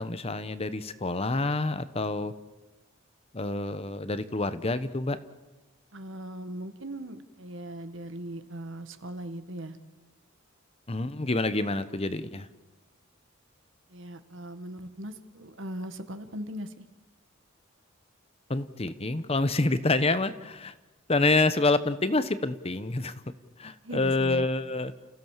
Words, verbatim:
Misalnya dari sekolah atau, eee, dari keluarga gitu, Mbak? Eee, mungkin kayak dari, eee, sekolah gitu ya. Mmm, gimana gimana tuh jadinya? Kayak, eee, menurut Mas tuh, eee, sekolah penting nggak sih? Penting, kalau misalnya ditanya mah, seandainya sekolah penting mah sih penting gitu, Iya sih. eee